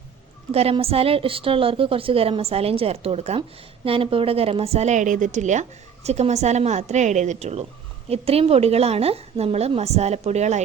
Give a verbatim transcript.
ഗരം മസാല ഇഷ്ടമുള്ളവർക്ക് കുറച്ച് ഗരം മസാലയും ചേർത്ത് കൊടുക്കാം. ഞാനിപ്പോൾ ഇവിടെ ഗരം മസാല ആഡ് ചെയ്തിട്ടില്ല, ചിക്കൻ മസാല മാത്രമേ ആഡ് ചെയ്തിട്ടുള്ളൂ. ഇത്രയും പൊടികളാണ് നമ്മൾ മസാലപ്പൊടികളായി